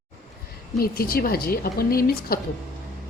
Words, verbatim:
मेथीची भाजी आपण नेहमीच खातो,